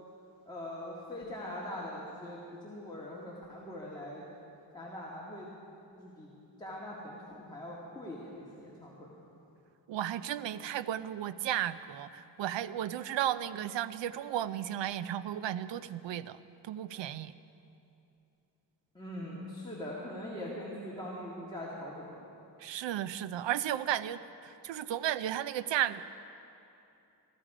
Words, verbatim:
呃，非加拿大的这些中国人或者韩国人来加拿大还会就是比加拿大本土还要贵一点一些演唱会。我还真没太关注过价格，我还我就知道那个像这些中国明星来演唱会，我感觉都挺贵的，都不便宜。嗯，是的，可能也根据当地物价调整。是的，是的，而且我感觉就是总感觉它那个价格